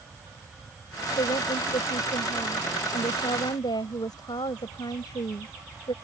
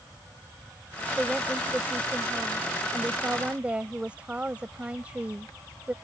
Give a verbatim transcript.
They went into the future home, and they saw one there who was tall as a pine tree, with